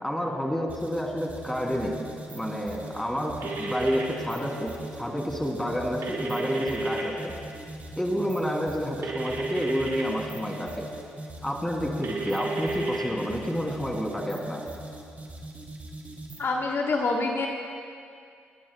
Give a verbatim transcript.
আমার হবি হচ্ছে যে আসলে গার্ডেনিং। মানে আমার বাড়ির একটা ছাদ আছে, ছাদে কিছু বাগান আছে, বাগানে কিছু গাছ আছে। এগুলো মানে আমার যদি হাতে সময় থাকে এগুলো নিয়ে আমার সময় কাটে। আপনার দিক থেকে কি, আপনি কি পছন্দ করেন, মানে কিভাবে সময়গুলো কাটে আপনার? আমি যদি হবি নিয়ে